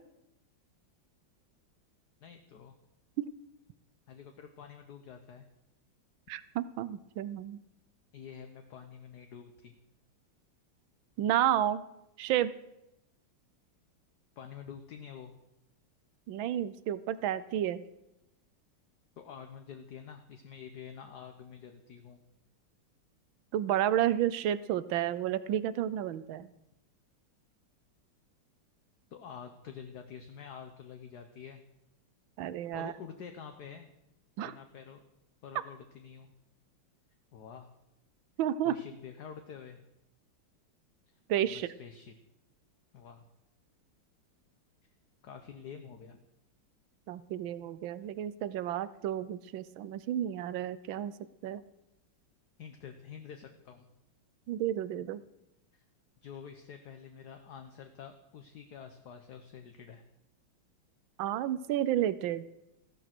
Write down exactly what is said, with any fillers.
नहीं तो हेलीकॉप्टर पानी में डूब जाता है। अच्छा। ये है, मैं पानी में नहीं डूबती। नाव, शिप। पानी में डूबती नहीं है वो। नहीं, उसके ऊपर तैरती है। तो आग में जलती है ना, इसमें ये भी है ना, आग में जलती हूँ। तो बड़ा बड़ा जो शिप्स होता है वो लकड़ी का थोड़ा ना बनता है। तो आग तो जल जाती है उसमें, आग तो लगी जाती है। अरे और वो यार। उड़ते कहाँ पे है? बिना पैरों पैरों के उड़ती नहीं हूँ। वाह। कोई शिप देखा है उड़ते हुए? मतलब स्पेसशिप। स्पेसशिप। वाह। काफी लेम हो गया। काफी लेम हो गया, लेकिन इसका जवाब तो मुझे समझ ही नहीं आ रहा है, क्या हो सकता है। हिंट दे हिंट दे सकता हूँ। दे दो, दे दो। जो इससे पहले मेरा आंसर था उसी के आसपास है, उससे रिलेटेड है। आग से रिलेटेड।